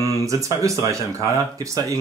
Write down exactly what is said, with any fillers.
Sind zwei Österreicher im Kader. Gibt es da irgendwie